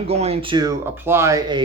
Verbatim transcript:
I'm going to apply a